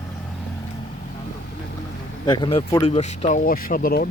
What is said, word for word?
এখানে পরিবেশটা অসাধারণ।